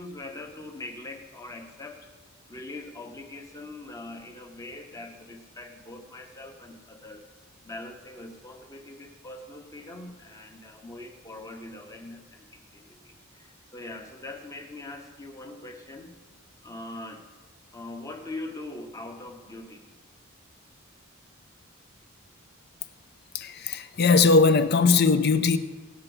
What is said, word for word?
whether to neglect or accept release obligation uh, in a way that respect both myself and others, balancing responsibility with personal freedom and uh, moving forward with awareness and integrity. So yeah, so that's made me ask you one question. Uh, uh, what do you do out of duty? Yeah, so when it comes to duty,